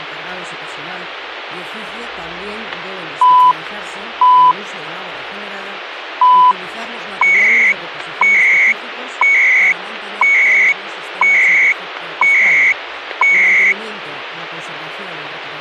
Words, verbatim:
encargados y personal y oficio también deben especializarse en el uso del agua regenerada y utilizar los materiales de reposición específicos para mantener todos los sistemas en perfecto estado. El mantenimiento, la conservación, el